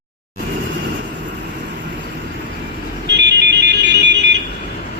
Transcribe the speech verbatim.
(no speech)